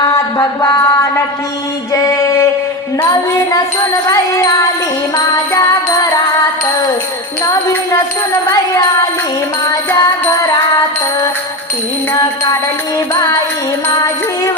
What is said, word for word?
भगवान की जय। नवीन सुनबाई आली माझ्या घरात, नवीन सुनबाई आली माझ्या घरात, तीन काढली बाई माझी